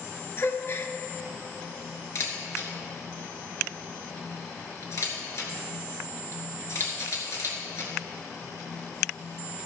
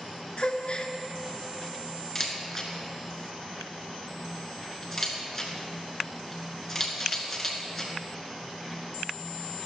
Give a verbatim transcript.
(no speech)